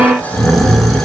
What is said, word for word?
(no speech)